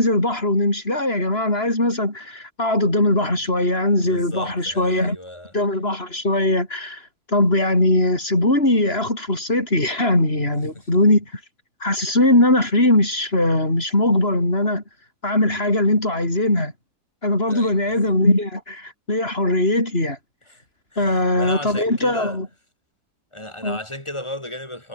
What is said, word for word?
ننزل البحر ونمشي، لا يا جماعة أنا عايز مثلا أقعد قدام البحر شوية، أنزل البحر بالظبط، شوية، ايوه. قدام البحر شوية. طب يعني سيبوني آخد فرصتي يعني يعني خدوني، حسسوني إن أنا فري، مش مش مجبر إن أنا أعمل حاجة اللي أنتوا عايزينها. أنا برضو ايوه بني آدم، بالظبط. ليا ليا حريتي يعني. ما انا آه طب عشان أنت. كده انا أنا عشان كده برضه جانب